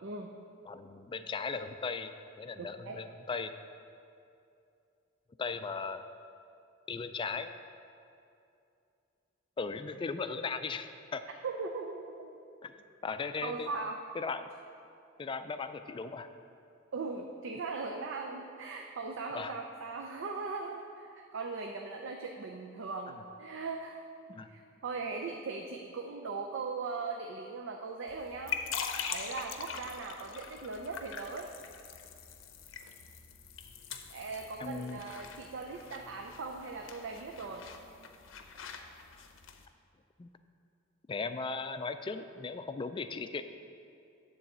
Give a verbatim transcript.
Ừm. Còn bên trái là hướng Tây, nghĩa là Đúng đang đấy. bên hướng Tây. Hướng Tây mà đi bên trái. Ừ, thế thế đúng là hướng Nam chứ. À, thế thế Không thế sao. thế đáp án thế đáp đáp án của chị đúng mà. Ừ, chính xác là hướng Nam. Không sao, không Ờ. sao, không sao. Con người nhầm lẫn là chuyện bình thường. Thôi thế thì thế chị cũng đố câu, ơ, địa lý nhưng mà câu dễ thôi nhá. Đấy là quốc gia nào có diện tích lớn nhất thế giới? Ê, có cần, Em ờ, chị cho list đáp án không hay là câu này biết rồi? để em, ơ, nói trước, nếu mà không đúng thì chị